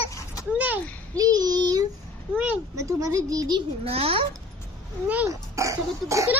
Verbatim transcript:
नहीं प्लीज नहीं, मैं तुम्हारी दीदी हूँ ना। नहीं तो तुम